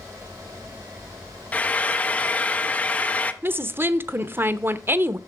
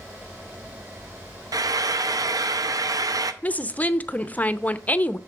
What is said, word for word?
Missus Lynde couldn't find one anywhere.